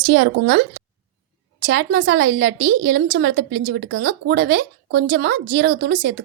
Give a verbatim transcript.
டேஸ்டியாக இருக்குங்க. சாட் மசாலா இல்லாட்டி எலுமிச்சம்பழத்தை பிழிஞ்சு விட்டுக்கோங்க. கூடவே கொஞ்சமாக ஜீரகத்தூள் சேர்த்து